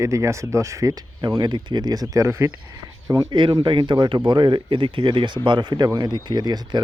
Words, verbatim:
এদিকে আছে দশ ফিট এবং এদিক থেকে এদিকে আছে তেরো ফিট এবং এই রুমটা কিন্তু আবার একটু বড়, এদিক থেকে এদিকে আছে বারো ফিট এবং এদিক থেকে এদিকে আছে তেরো